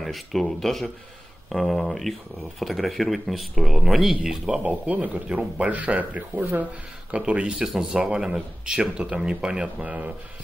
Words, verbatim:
что даже э, их фотографировать не стоило. Но они есть, два балкона, гардероб, большая прихожая, которая, естественно, завалена чем-то там непонятно,